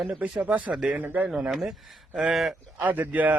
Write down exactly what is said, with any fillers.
અને પૈસા પાછા દે અને ગાયનો નામે આ જગ્યા